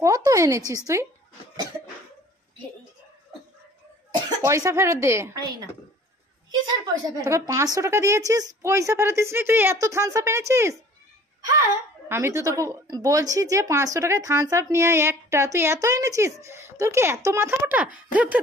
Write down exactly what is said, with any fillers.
কত এনেছিস তুই? পয়সা ফেরত দে। তোকে পাঁচশো টাকা দিয়েছিস, পয়সা ফেরত দিসনি? তুই এত থামস আপ এনেছিস? হ্যাঁ, আমি তো তোকে বলছি যে পাঁচশো টাকায় থামস আপ নিয়ে একটা, তুই এত এনেছিস? তোর কি এত মাথা মোটা?